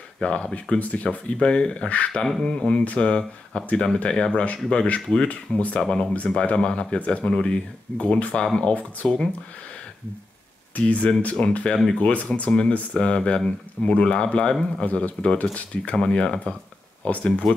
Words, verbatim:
ja, habe ich günstig auf eBay erstanden und äh, habe die dann mit der Airbrush übergesprüht, musste aber noch ein bisschen weitermachen, habe jetzt erstmal nur die Grundfarben aufgezogen. Die sind und werden, die größeren zumindest, äh, werden modular bleiben. Also das bedeutet, die kann man hier einfach aus den Wurzeln